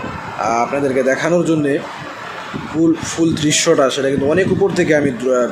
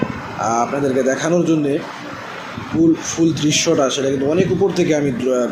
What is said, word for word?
আপনাদেরকে দেখানোর জন্যে ফুল ফুল দৃশ্যটা সেটা কিন্তু অনেক উপর থেকে আমি